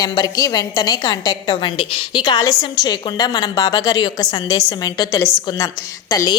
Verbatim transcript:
నెంబర్కి వెంటనే కాంటాక్ట్ అవ్వండి. ఇక ఆలస్యం చేయకుండా మనం బాబాగారి యొక్క సందేశం ఏంటో తెలుసుకుందాం. తల్లి,